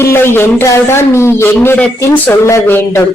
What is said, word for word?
இல்லை என்றால்தான் நீ என்னிடத்தில் சொல்ல வேண்டும்.